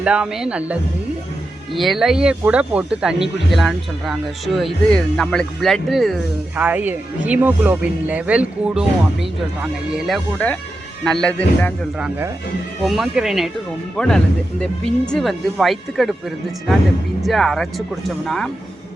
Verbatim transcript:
எல்லாமே நல்லது. இலையை கூட போட்டு தண்ணி குடிக்கலான்னு சொல்கிறாங்க. ஷூ இது நம்மளுக்கு பிளட்டு ஹை ஹீமோகுளோபின் லெவல் கூடும் அப்படின்னு சொல்கிறாங்க. இலை கூட நல்லதுன்னு தான் சொல்கிறாங்க. பொமக்ரேனேட்டு ரொம்ப நல்லது. இந்த பிஞ்சு வந்து வயிற்றுக்கடுப்பு இருந்துச்சுன்னா இந்த பிஞ்சை அரைச்சி குடித்தோம்னா